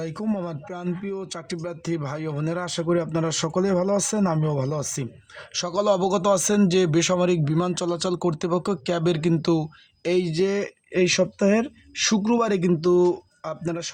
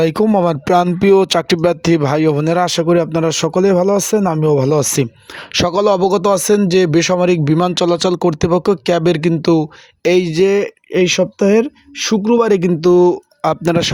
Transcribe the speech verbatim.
আসসালামু আলাইকুম আমার প্রাণপ্রিয় চাকরি প্রার্থী ভাই ও বোনেরা, আশা করি আপনারা সকলেই ভালো আছেন, আমিও ভালো আছি। সকলে অবগত আছেন যে বেসামরিক বিমান চলাচল কর্তৃপক্ষ ক্যাবের কিন্তু এই যে এই সপ্তাহের শুক্রবারে কিন্তু আপনারা